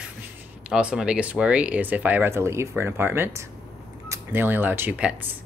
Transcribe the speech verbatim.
Also, my biggest worry is if I ever have to leave for an apartment, they only allow two pets.